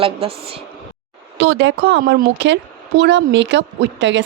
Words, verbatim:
লাগতেছে। তো দেখো আমার মুখের পুরা মেকআপ উঠে গেছে।